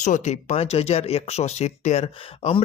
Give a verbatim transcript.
થી પાંચ હજાર એકસો સિત્તેર,